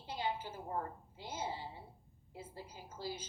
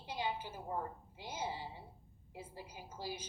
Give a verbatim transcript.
Anything after the word then is the conclusion.